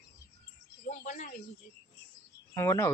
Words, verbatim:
હું બનાવી દીધી હું બનાવું